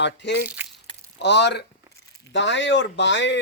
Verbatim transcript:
आठे और दाएं और बाएं